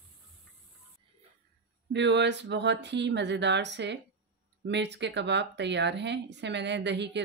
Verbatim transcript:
Viewers, बहुत ही मज़ेदार से मिर्च के कबाब तैयार हैं। इसे मैंने दही के